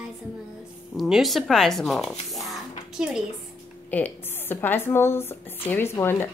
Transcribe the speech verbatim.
Surprisimals. New Surprisimals. Yeah, cuties. It's Surprisimals Series one